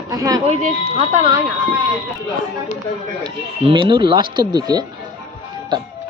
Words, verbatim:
হ্যাঁ ওই যে হাতা নয় না মেনুর লাস্টের দিকে